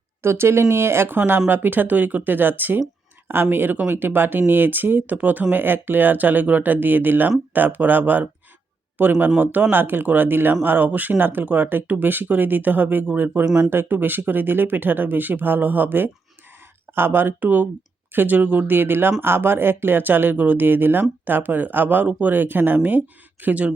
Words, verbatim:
তো চেলে নিয়ে এখন আমরা পিঠা তৈরি করতে যাচ্ছি। আমি এরকম একটি বাটি নিয়েছি। তো প্রথমে এক লেয়ার চালের গুঁড়াটা দিয়ে দিলাম, তারপর আবার পরিমাণ মতো নারকেল কোড়া দিলাম। আর অবশ্যই নারকেল কোড়াটা একটু বেশি করে দিতে হবে, গুড়ের পরিমাণটা একটু বেশি করে দিলে পিঠাটা বেশি ভালো হবে। আবার একটু খেজুর গুড় দিয়ে দিলাম, আবার এক লেয়ার চালের গুঁড়ো দিয়ে দিলাম, তারপর আবার উপরে এখানে আমি খেজুর